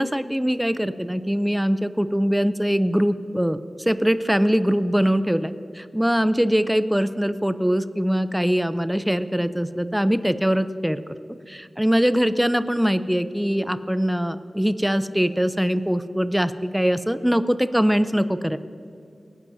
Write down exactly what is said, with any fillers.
त्यासाठी मी काय करते ना, की मी आमच्या कुटुंबियांचा एक ग्रुप अ, सेपरेट फॅमिली ग्रुप बनवून ठेवलाय. मग आमचे जे काही पर्सनल फोटोज किंवा काही आम्हाला शेअर करायचं असलं, तर आम्ही त्याच्यावरच शेअर करतो. आणि माझ्या घरच्यांना पण माहिती आहे, की आपण अ, हिच्या स्टेटस आणि पोस्टवर जास्ती काही असं नको ते कमेंट्स नको करायला.